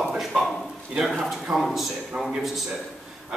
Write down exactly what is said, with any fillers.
Publish button. You don't have to come and sip, no one gives a sip.